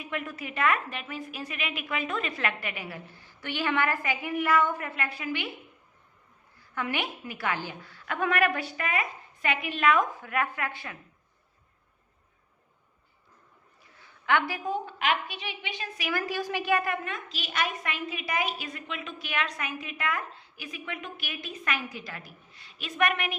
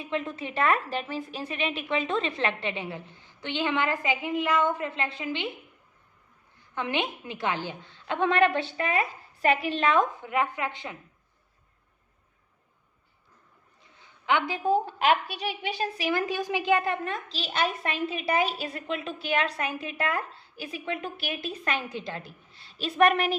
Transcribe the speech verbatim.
Equal to theta are, that means incident equal to reflected angle. तो ये हमारा second law of reflection भी हमने निकाल लिया। अब हमारा बचता है सेकेंड लॉ ऑफ रिफ्रैक्शन। अब देखो आपकी जो इक्वेशन सेवन थी उसमें क्या था अपना, के आई sine theta I is equal to के are sine theta are is equal to के टी साइन थीटा टी। इस बार मैंने